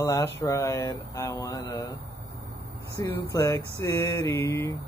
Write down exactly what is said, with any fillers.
Last ride, I wanna Suplex City.